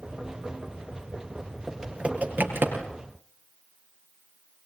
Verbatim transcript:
(no speech)